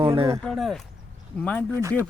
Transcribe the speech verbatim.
Mandvi